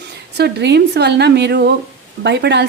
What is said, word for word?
so dreams వలన మీరు భయపడాల్సిన